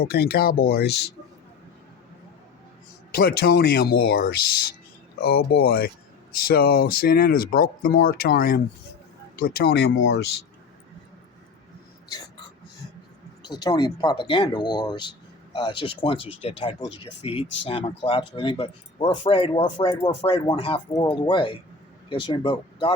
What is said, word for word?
Cocaine Cowboys. Plutonium wars. Oh boy. So C N N has broke the moratorium. Plutonium wars. Plutonium propaganda wars. Uh, it's just coincidence. Dead tide pulls at your feet. Salmon collapse, everything. But we're afraid. We're afraid. We're afraid. One half world away. Yes, but God.